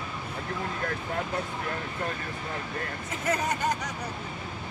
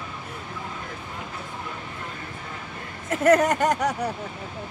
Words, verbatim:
I'll give one of you guys five bucks if you haven't tell you it's not a dance.